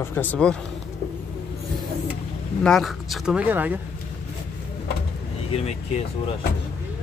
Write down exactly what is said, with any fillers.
Kafkasi bor. Narx chiqdimi ekan aka? yigirma ikki ga so'rashdi.